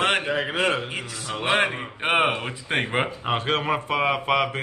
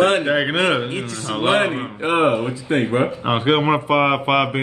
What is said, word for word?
money. Stacking up. Get you some money. Uh, what you think, bro? I was good. I'm on a five, five.